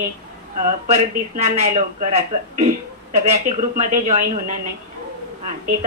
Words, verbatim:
परत दिसणार नाही लवकर, असं सगळे असे ग्रुपमध्ये जॉईन होणार नाही. हां ते